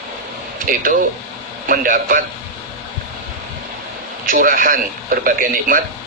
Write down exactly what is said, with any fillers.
itu mendapat curahan berbagai nikmat